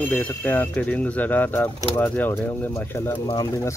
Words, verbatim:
देख सकते हैं आपके रिंग ज़रात आपको वाज़े हो रहे होंगे माशाल्लाह। माम भी